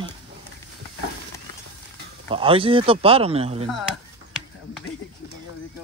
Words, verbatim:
ऐसे है तो पार हो मैंने